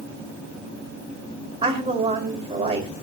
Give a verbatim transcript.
I have a longing for life.